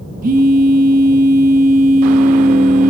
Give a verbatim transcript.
(no speech)